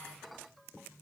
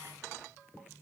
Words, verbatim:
(no speech)